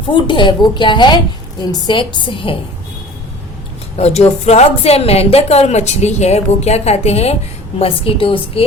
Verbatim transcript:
Food है वो क्या है, इंसेक्ट्स है। और जो फ्रॉग्स है, मेंढक और मछली है, वो क्या खाते हैं, मस्कीटोज के